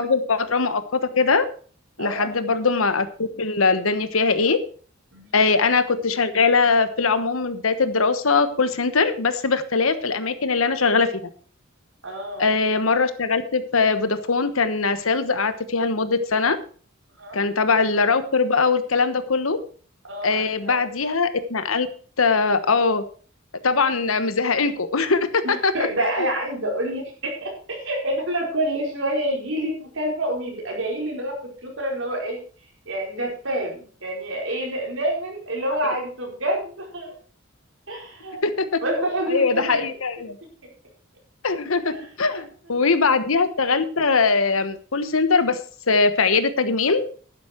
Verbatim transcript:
اول فتره مؤقته كده لحد برضو ما اشوف ال- الدنيا فيها ايه. آه، انا كنت شغاله في العموم من بدايه الدراسه كول سنتر، بس باختلاف الاماكن اللي انا شغاله فيها. اه. آه، مره اشتغلت في فودافون، كان سيلز، قعدت فيها لمده سنه، كان تبع الراوتر بقى والكلام ده كله. اه آه، حلو. بعديها اتنقلت. اه آه، طبعا مزهقينكم. ده انا عايزه اقول لك ان انا كل شويه يجي لي مكالمه ويبقى جاي لي اللي هو في الفلوتر اللي هو ايه، يعني ده سبام، يعني ايه ن- نعمل اللي هو عايزه بجد. بس حلو ايوه ده حقيقي جدا. فعلا. وبعديها اشتغلت كول سنتر بس آه، في عياده تجميل.